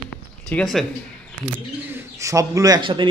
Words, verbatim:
ঠিক আছে, সবগুলো একসাথে